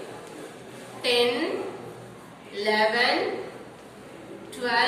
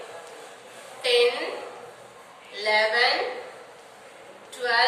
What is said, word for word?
ten, eleven, twelve.